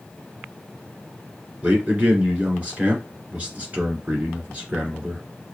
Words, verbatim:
Late again, you young scamp, was the stern greeting of his grandmother.